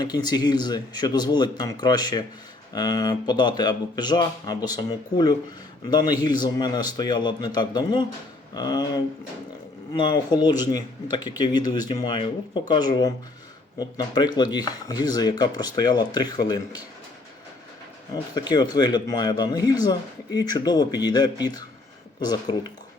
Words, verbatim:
на кінці гільзи, що дозволить нам краще подати або пежа, або саму кулю. Дана гільза в мене стояла не так давно на охолодженні, так як я відео знімаю. От покажу вам от на прикладі гільзи, яка простояла три хвилинки. От такий от вигляд має дана гільза і чудово підійде під закрутку.